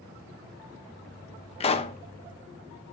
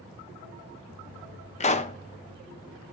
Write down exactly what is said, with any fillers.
(no speech)